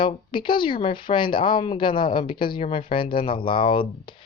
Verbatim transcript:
So because you're my friend, I'm gonna uh, because you're my friend and allowed